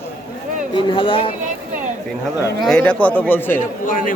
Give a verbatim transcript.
তিন হাজার তিন হাজার এইটা কত বলছে?